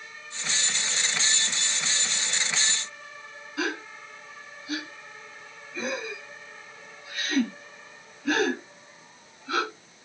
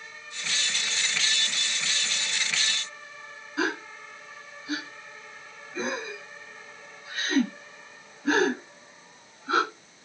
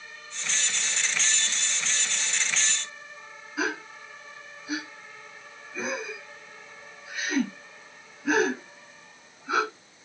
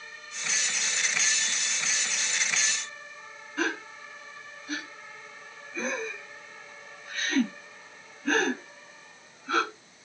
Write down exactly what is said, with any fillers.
(no speech)